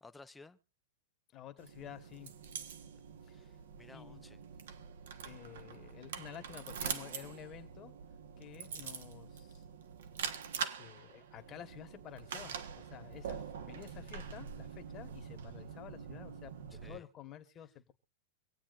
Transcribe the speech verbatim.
¿A otra ciudad? A otra ciudad, sí. Mirá vos, che. Eh, es una lástima porque digamos, era un evento que nos... Eh, acá la ciudad se paralizaba. O sea, esa, venía esa fiesta, la fecha, y se paralizaba la ciudad. O sea, porque sí. Todos los comercios se